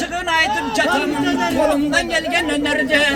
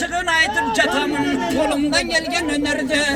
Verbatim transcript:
Aytib jataman, qo'limdan kelgan hunarda